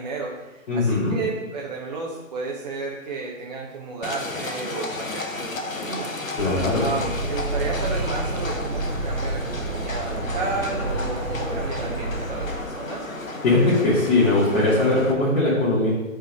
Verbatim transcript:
Así Ujú. que perdérmelos puede ser que tengan que mudarse o cambiar de país. Claro. Am, ¿te gustaría saber más sobre cómo se cambia la economía local o cómo cambia el ambiente para las personas? Fíjate que sí, me gustaría saber cómo es que la economía